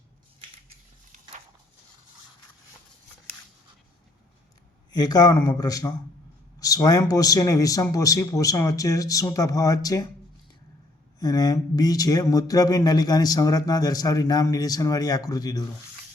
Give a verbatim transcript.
એકાવનમો પ્રશ્ન, સ્વયંપોષી અને વિષમપોષી પોષણ વચ્ચે શું તફાવત છે? અને બી છે મૂત્રપિંડ નલિકાની સંરચના દર્શાવતી નામ નિર્દેશનવાળી આકૃતિ દોરો.